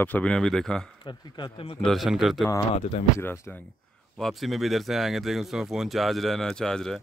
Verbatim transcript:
आप सभी ने अभी देखा दर्शन करते हाँ आते टाइम इसी रास्ते आएंगे, वापसी में भी इधर से आएंगे, लेकिन उसमें फ़ोन चार्ज रहे ना चार्ज रहे